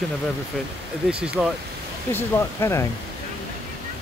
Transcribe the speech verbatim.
of everything. This is like this is like Penang.